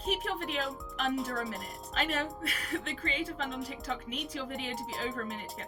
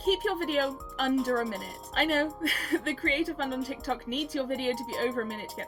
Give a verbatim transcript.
Keep your video under a minute. I know, the creator fund on TikTok needs your video to be over a minute to get